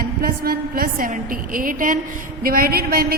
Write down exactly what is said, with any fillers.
n plus one plus seventy-eight n divided by